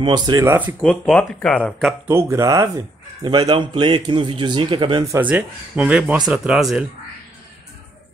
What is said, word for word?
Mostrei lá, ficou top, cara. Captou o grave. Ele vai dar um play aqui no videozinho que acabamos de fazer. Vamos ver, mostra atrás ele.